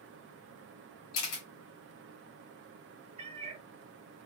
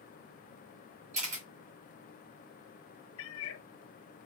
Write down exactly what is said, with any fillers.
(no speech)